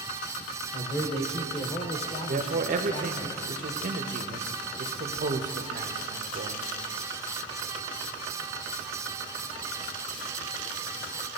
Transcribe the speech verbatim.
And they keep their whole establishment. Therefore, everything which is in a genus is composed of natural forms.